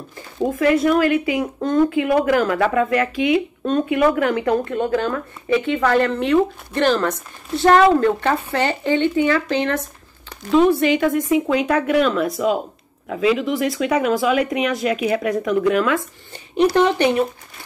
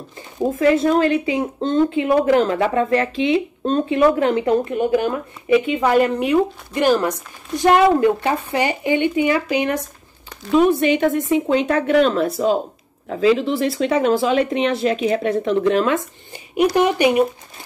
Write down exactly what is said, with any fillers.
O feijão, ele tem um quilograma. Dá pra ver aqui, um quilograma. Então, um quilograma equivale a mil gramas. Já o meu café, ele tem apenas duzentas e cinquenta gramas, ó. Tá vendo? duzentas e cinquenta gramas. Ó a letrinha G aqui representando gramas. Então, eu tenho